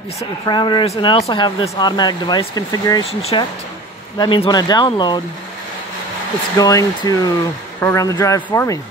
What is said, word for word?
You set the parameters, and I also have this automatic device configuration checked. That means when I download, it's going to program the drive for me.